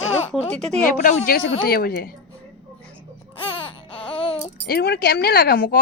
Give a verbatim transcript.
ফুর্তিতে তুই পুরা উজ্জে গেছে ঘুরতে যাবো যে এরকম কেমনে লাগামো